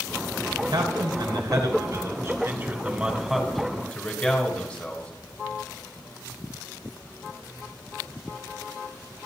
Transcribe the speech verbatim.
The captain and the head of the village entered the mud hut to regale themselves.